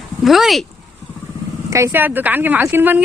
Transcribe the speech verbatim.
भूरी कैसे आज दुकान की मालकिन बन गई।